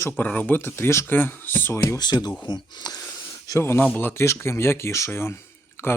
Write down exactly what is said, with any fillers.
Хочу переробити трішки свою сідуху, щоб вона була трішки м'якішою.